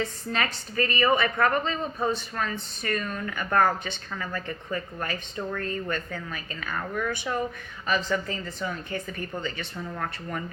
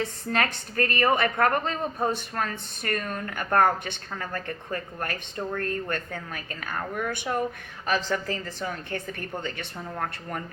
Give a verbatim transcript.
This next video, I probably will post one soon about just kind of like a quick life story within like an hour or so of something that's only in case the people that just want to watch one